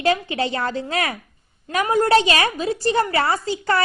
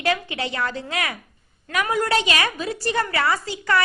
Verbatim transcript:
இடம் கிடையாதுங்க. நம்மளுடைய விருச்சிகம் ராசிக்கார